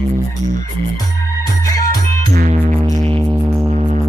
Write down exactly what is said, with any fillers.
(no speech)